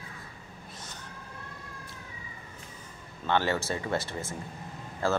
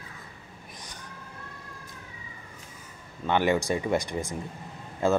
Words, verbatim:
Non layout site west facing.